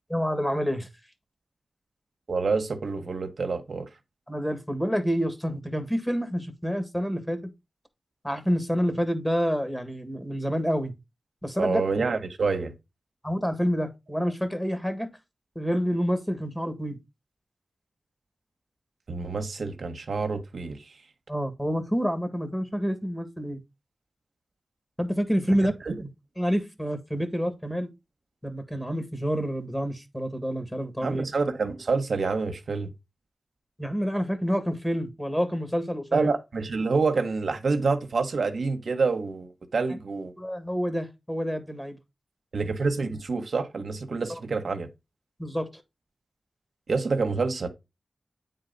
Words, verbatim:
يا معلم عامل ايه؟ والله لسه كله فل. إنت إيه الاخبار؟ انا زي الفل. بقول لك ايه يا اسطى، انت كان في فيلم احنا شفناه السنه اللي فاتت. عارف ان السنه اللي فاتت ده يعني م- من زمان قوي. بس انا بجد اه يعني شويه. هموت على الفيلم ده وانا مش فاكر اي حاجه غير ان الممثل كان شعره طويل. الممثل كان شعره طويل. اه هو مشهور عامه بس انا مش فاكر اسم الممثل ايه. انت فاكر الفيلم ده؟ كان عليه في في بيت الواد كمال لما كان عامل فشار بطعم الشوكولاته ده ولا مش عارف يا بطعم عم بس ايه. انا ده كان مسلسل يا عم مش فيلم. يا عم لا، انا فاكر ان هو كان فيلم ولا هو كان مسلسل لا قصير. لا مش اللي هو كان الاحداث بتاعته في عصر قديم كده وتلج و... هو هو ده هو ده يا ابن اللعيبه. اللي كان فيه ناس مش بتشوف، صح؟ الناس كل الناس اللي فيه كانت عاميه. بالظبط. يا اسطى ده كان مسلسل.